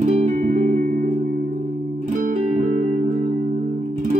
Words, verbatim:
(no speech)